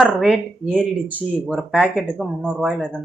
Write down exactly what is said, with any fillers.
Rate ஏறிடுச்சு. ஒரு பேக்கெட்டுக்கு முந்நூறு ரூபாயில இருந்து